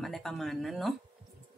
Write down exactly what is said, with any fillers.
อะไรประมาณนั้นเนาะ